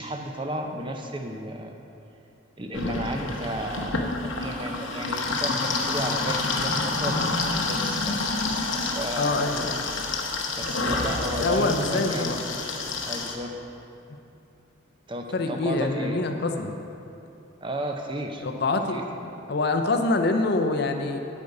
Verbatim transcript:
مفيش حد طالع بنفس ال- ال- اللمعان بتاع يعني يعني كان بيقولوا على اه ايوه لا هو المثال ايوه فرق كبير توقعاتك يعني لامين ايه؟ انقذنا اه كتير توقعاتي كتير هو انقذنا لانه يعني